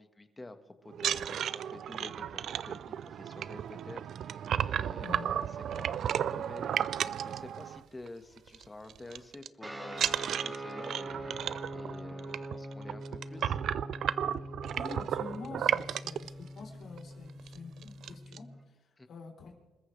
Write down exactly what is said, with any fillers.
ambiguïté à propos de de tous les développeurs de vie professionnels peut-être. Et c'est compliqué, mais je ne sais pas si, t'es- si tu seras intéressé pour euh, discuter cela et euh, en se connaître un peu plus. Oui, absolument. c'est- c'est- je pense que c'est c'est une bonne question. Mm. Euh, quand